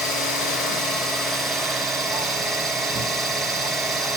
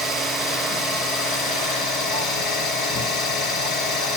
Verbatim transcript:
(no speech)